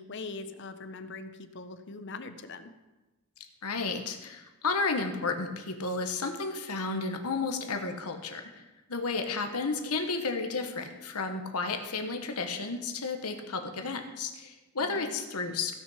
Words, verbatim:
ways of remembering people who mattered to them. Right. Honoring important people is something found in almost every culture. The way it happens can be very different, from quiet family traditions to big public events. Whether it's through